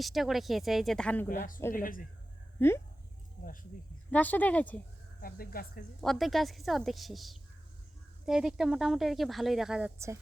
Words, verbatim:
চেষ্টা করে খেয়েছে এই যে ধানগুলো এগুলো হুম গাছও দেখাচ্ছে অর্ধেক গাছ খেয়েছে অর্ধেক গাছ খেয়েছে অর্ধেক শেষ তো এই দিকটা মোটামুটি আর কি ভালোই দেখা যাচ্ছে।